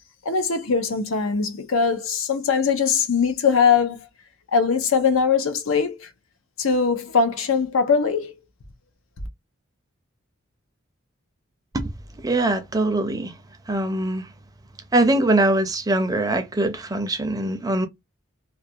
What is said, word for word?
And I sleep here sometimes because sometimes I just need to have at least seven hours of sleep to function properly. Yeah, totally. Um, I think when I was younger, I could function in on